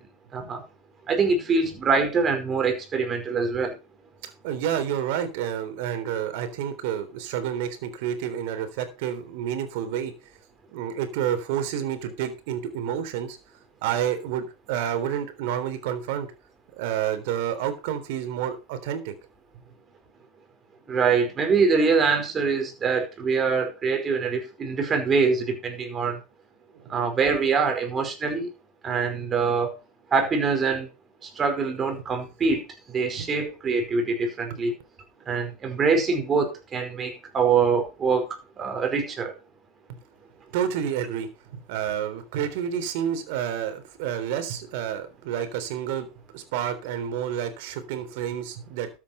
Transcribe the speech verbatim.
Uh, I think it feels brighter and more experimental as well. Uh, yeah, you're right. Um, and uh, I think uh, struggle makes me creative in a reflective, meaningful way. Mm, It uh, forces me to dig into emotions I would uh, wouldn't normally confront. Uh, the outcome feels more authentic. Right. Maybe the real answer is that we are creative in, a dif- in different ways depending on uh, where we are emotionally, and uh, happiness and struggle don't compete, they shape creativity differently, and embracing both can make our work uh, richer. Totally agree. Uh, creativity seems uh, f- uh, less uh, like a single spark and more like shifting flames that